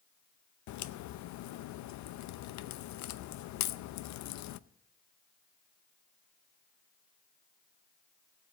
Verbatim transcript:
(no speech)